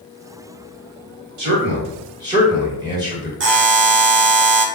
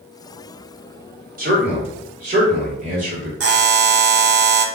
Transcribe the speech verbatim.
Certainly, certainly, answered the